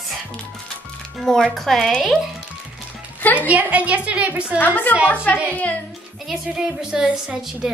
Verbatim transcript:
more clay. and, ye and yesterday Priscilla I'm said she did. And yesterday Priscilla said she did.